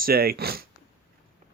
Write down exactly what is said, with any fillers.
say